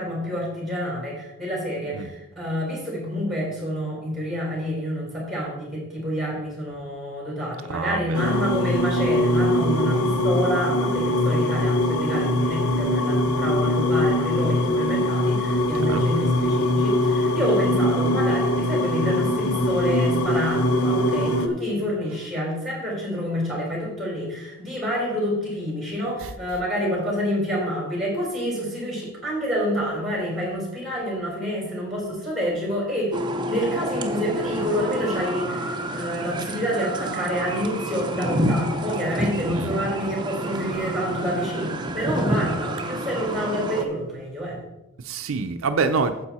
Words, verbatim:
più artigianale della serie. Mh. Uh, visto che comunque sono in teoria alieni, noi non sappiamo di che tipo di armi sono dotati, Ah, magari beh. un'arma come il macete, un'arma come una pistola, a parte che le pistole in Italia sono illegali, quindi non è che andare a rubare, le trovi nei supermercati, in nei centri specifici. Io ho pensato, magari, sai quelli per queste pistole sparanti, ok? Tu ti fornisci al, sempre al centro commerciale, fai tutto lì, di vari prodotti chimici, no? Uh, magari qualcosa di infiammabile, così sostituisci anche da lontano, magari fai uno spiraglio in una finestra, in un posto strategico e nel caso in cui sia pericolo almeno c'hai uh, la possibilità di attaccare all'inizio da lontano. Poi chiaramente non sono armi che possono servire tanto da vicino, però vai, più sei lontano dal pericolo meglio, eh. Sì, vabbè, no,